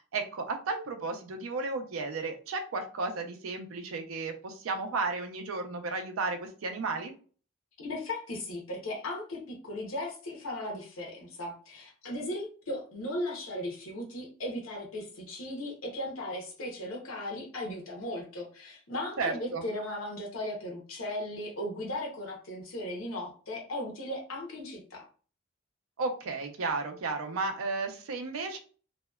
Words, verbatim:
Ecco, a tal proposito ti volevo chiedere, c'è qualcosa di semplice che possiamo fare ogni giorno per aiutare questi animali? In effetti sì, perché anche piccoli gesti fanno la differenza. Ad esempio, non lasciare rifiuti, evitare pesticidi e piantare specie locali aiuta molto, ma anche Certo. mettere una mangiatoia per uccelli o guidare con attenzione di notte è utile anche in città. Okay, chiaro, chiaro. Ma, ehm, se invece